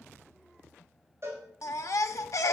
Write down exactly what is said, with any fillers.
(no speech)